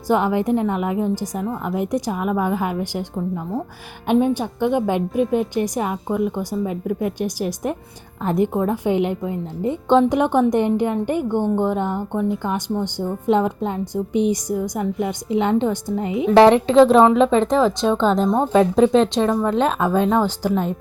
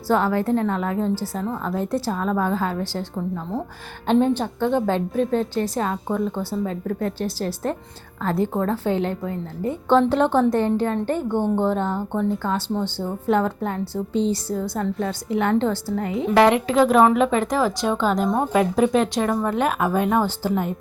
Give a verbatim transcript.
So అవైతే నేను అలాగే ఉంచేసాను. అవైతే చాలా బాగా హార్వెస్ట్ చేసుకుంటున్నాము. అండ్ మేము చక్కగా బెడ్ ప్రిపేర్ చేసి ఆకుకూరల కోసం బెడ్ ప్రిపేర్ చేసి చేస్తే అది కూడా ఫెయిల్ అయిపోయిందండి. కొంతలో కొంత ఏంటి అంటే గోంగూర, కొన్ని cosmos, flower plants, piece, sunflowers ఇలాంటివి వస్తున్నాయి. డైరెక్ట్గా గ్రౌండ్లో పెడితే వచ్చేవి కాదేమో, బెడ్ ప్రిపేర్ చేయడం వల్లే అవైనా వస్తున్నాయి.